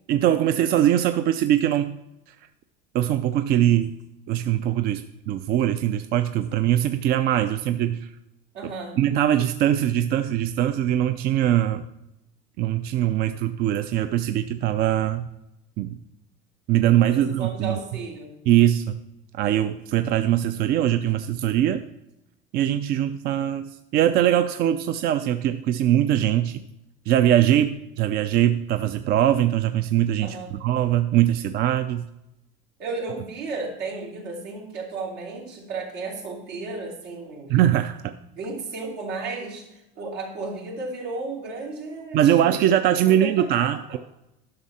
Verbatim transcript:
Então, eu comecei sozinho, só que eu percebi que eu não. Eu sou um pouco aquele. Eu acho que um pouco do, es- do vôlei, assim, do esporte, que eu, pra mim eu sempre queria mais. Eu sempre Aham. aumentava distâncias, distâncias, distâncias e não tinha. Não tinha uma estrutura, assim. Aí eu percebi que tava me dando mais lesão, Precisando de assim. auxílio. Isso. Aí eu fui atrás de uma assessoria, hoje eu tenho uma assessoria. E a gente junto faz. E é até legal que você falou do social, assim, eu que- conheci muita gente. Já viajei, já viajei para fazer prova, então já conheci muita gente de Aham. prova, muitas cidades. Eu, eu via, tenho lido assim, que atualmente, para quem é solteiro, assim, vinte e cinco mais, o- a corrida virou um grande Mas eu acho que já tá diminuindo, tá? superpoder.